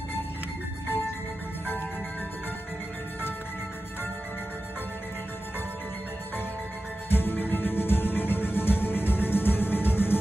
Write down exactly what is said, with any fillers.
(no speech)